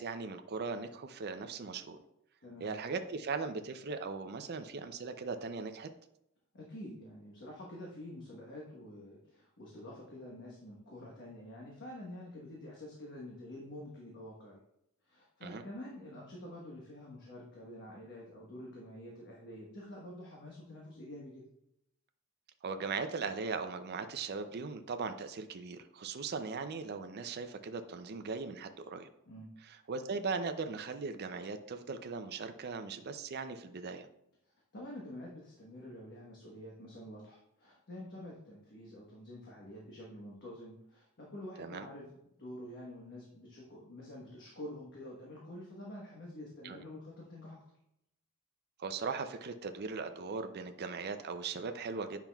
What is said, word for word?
يعني من قرى نجحوا في نفس المشروع، هي تمام. الحاجات دي فعلًا بتفرق أو مثلًا في أمثلة كده تانية نجحت؟ أكيد، يعني بصراحة كده في مسابقات و واستضافة كده لناس من قرى تانية يعني، فعلًا يعني كانت بتدّي إحساس كده إن التغيير ممكن يبقى واقعي. اهم. فكمان الأنشطة برضه اللي فيها مشاركة بين العائلات أو دور الجمعيات الأهلية بتخلق برضه حماس وتنافس إيجابي كده. هو الجمعيات الأهلية أو مجموعات الشباب ليهم طبعًا تأثير كبير، خصوصًا يعني لو الناس شايفة كده التنظيم جاي من حد قريب، إمم. هو إزاي بقى نقدر نخلي الجمعيات تفضل كده مشاركة مش بس يعني في البداية؟ طبعًا الجمعيات بتستمر لو ليها مسؤوليات مثلًا واضحة، زي متابعة التنفيذ أو تنظيم فعاليات بشكل منتظم. لو كل واحد بقى تمام. عارف دوره يعني والناس بتشك مثلًا بتشكرهم كده قدّام الكل، فطبعًا الحماس بيستمر والخطة بتنجح أكتر. هو الصراحة فكرة تدوير الأدوار بين الجمعيات أو الشباب حلوة جدًا.